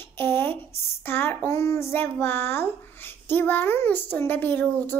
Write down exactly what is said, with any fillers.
A star on the wall. Divarın üstünde bir ulduz